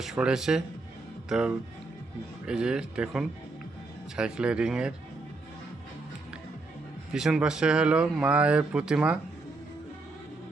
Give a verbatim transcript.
পড়েছে। তো এই যে দেখুন সাইকেলের রিংয়ের পিছন পাশে হলো মায়ের প্রতিমা।